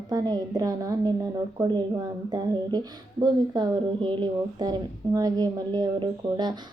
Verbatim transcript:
ಅಪ್ಪನೇ ಇದ್ರಾನ ನಿನ್ನ ನೋಡ್ಕೊಳ್ಳಿಲ್ವಾ ಅಂತ ಹೇಳಿ ಭೂಮಿಕಾ ಅವರು ಹೇಳಿ ಹೋಗ್ತಾರೆ. ಹಾಗೆ ಮಲ್ಲಿ ಅವರು ಕೂಡ